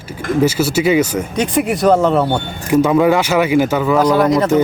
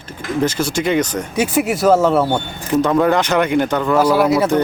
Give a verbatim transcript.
বেশ কিছু টিকে গেছে, টিকছে কিছু আল্লাহর রহমত, কিন্তু আমরা এটা আশা রাখি না। তারপর আল্লাহর রহমতে